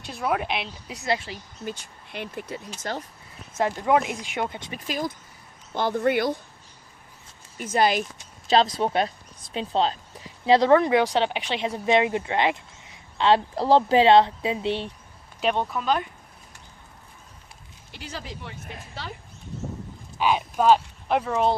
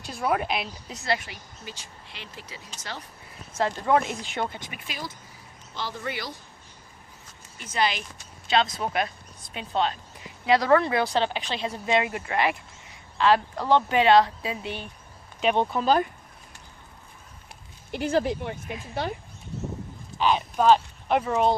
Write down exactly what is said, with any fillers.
Catcher's rod, and this is actually Mitch handpicked it himself. So the rod is a Shawcatch Big Field, while the reel is a Jarvis Walker Spinfire. Now the rod and reel setup actually has a very good drag, um, a lot better than the Devil combo. It is a bit more expensive though, uh, but overall